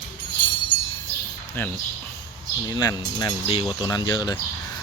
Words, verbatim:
แน่นนี่แน่นแน่นดีกว่าตัวนั้นเยอะเลย